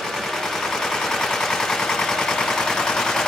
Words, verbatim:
(no speech)